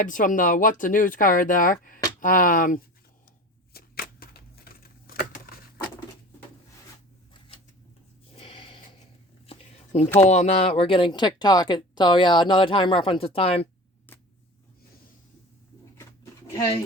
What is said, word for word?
from the What's the News card there. Um, and pull on that. We're getting TikTok. It, so yeah, another time reference this time. Okay.